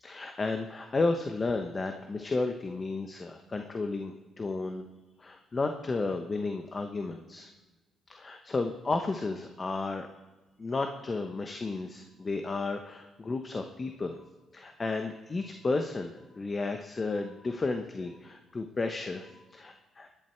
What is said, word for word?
And I also learned that maturity means uh, controlling tone, not uh, winning arguments. So, offices are not uh, machines, they are groups of people, and each person reacts uh, differently to pressure.